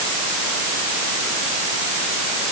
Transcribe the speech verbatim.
(no speech)